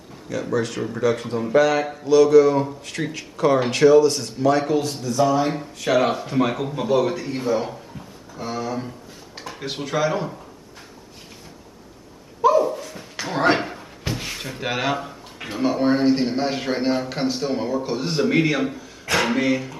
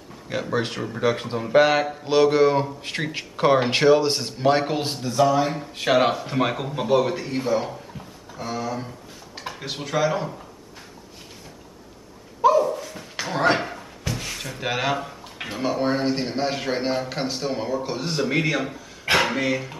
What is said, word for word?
Got Bryce Jordan Productions on the back, logo, Street Car and Chill. This is Michael's design. Shout out to Michael, my boy with the Evo. Um, guess we'll try it on. Woo! Alright, check that out. I'm not wearing anything that matches right now, kind of still in my work clothes. This is a medium for me.